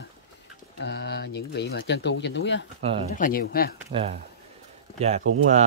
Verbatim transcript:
à, những vị mà chân tu trên núi á, à. rất là nhiều ha. À. Và cũng uh,